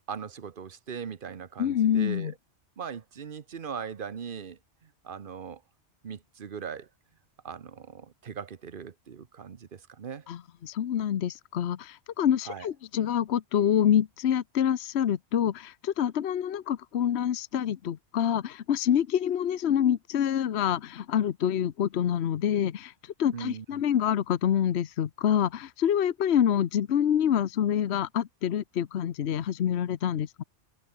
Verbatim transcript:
あの仕事をしてみたいなうん感じうん。で、まあ、いちにちの間に、あの、みっつぐらい、あの、手掛けてるっていう感じですかね。ああ、そうなんですか。なんかあの種はい。類の違うことをみっつやってらっしゃると、ちょっと頭の中が混乱したりとか、ま、締め切りもね、そのみっつがあるということなので、ちょっと大変なうん。面があるかと思うんですが、それはやっぱりあの自分にはそれが合ってるっていう感じで始められたんですか？